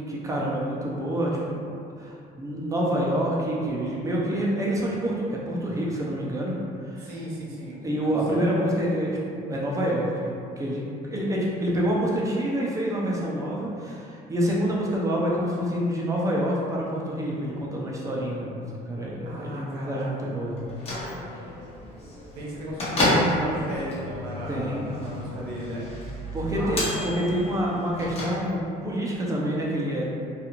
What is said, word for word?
que, caramba, é muito boa, tipo, Nova York, que meio que eles são de Porto, é Porto Rico, se eu não me engano. Sim, sim, sim. E o, a primeira música é, tipo, é Nova York, que ele, ele, ele pegou uma música antiga e fez uma versão nova, e a segunda música do álbum é como se fosse indo de Nova York para Porto Rico, ele contando uma historinha. Cara, é, ah, é verdade, muito boa. Tem esse negócio de música dele, né? Porque tem, porque tem uma, uma questão política também, né? Que ele é